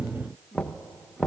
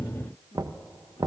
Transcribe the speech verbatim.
(no speech)